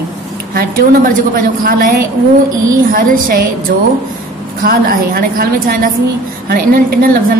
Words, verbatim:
हाँ टियों नंबर जो पंहिंजो ख़ाल है वो ई हर शय जो ख़ाल है। हाँ ख़ाल में छा ईंदासीं, हाँ इन्हनि टिन लफ़्ज़नि